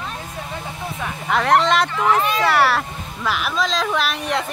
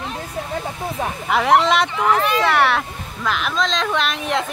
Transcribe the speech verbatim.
A ver la tusa. Vamos, Juan, y así.